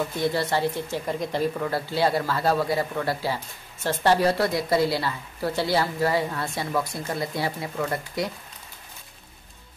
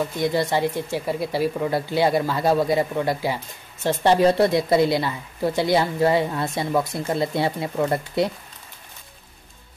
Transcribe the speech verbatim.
ये जो है सारी चीज़ चेक करके तभी प्रोडक्ट ले। अगर महंगा वगैरह प्रोडक्ट है, सस्ता भी हो तो देख कर ही लेना है। तो चलिए हम जो है यहाँ से अनबॉक्सिंग कर लेते हैं अपने प्रोडक्ट के।